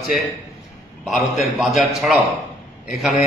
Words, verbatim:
ভারতের বাজার ছাড়াও এখানে